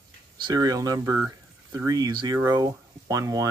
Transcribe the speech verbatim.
Serial number three zero one one.